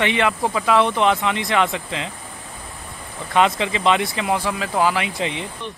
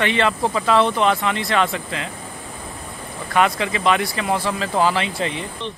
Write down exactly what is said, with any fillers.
सही आपको पता हो तो आसानी से आ सकते हैं, और ख़ास करके बारिश के मौसम में तो आना ही चाहिए।